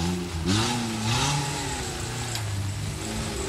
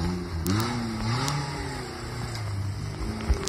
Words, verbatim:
(no speech)